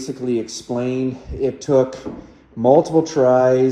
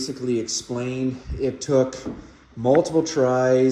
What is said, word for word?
basically explain. It took multiple tries.